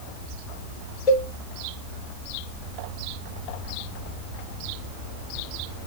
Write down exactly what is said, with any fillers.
(no speech)